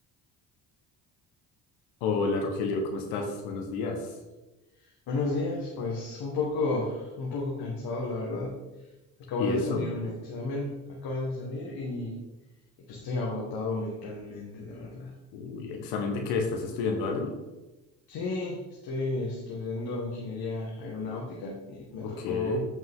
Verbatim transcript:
Hola Rogelio, ¿cómo estás? Buenos días. Buenos días, pues un poco, un poco cansado, la verdad. Acaba ¿Y de salir eso? un examen, acaba de salir y, y pues estoy agotado mentalmente, de verdad. Uy, ¿examen de qué? ¿Estás estudiando algo? Sí, estoy estudiando ingeniería aeronáutica y me Ok. tocó